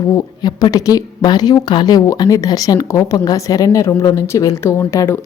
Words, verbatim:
నువ్వు ఎప్పటికీ భార్యవు కాలేవు అని దర్శన్ కోపంగా శరణ్య రూమ్లో నుంచి వెళ్తూ ఉంటాడు.